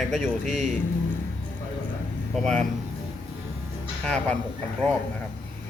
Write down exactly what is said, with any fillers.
ก็อยู่ที่ประมาณ ห้าพัน หกพัน รอบนะครับ